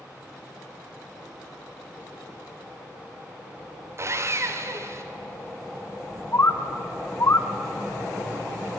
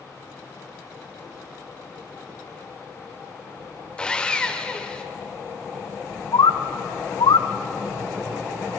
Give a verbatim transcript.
(no speech)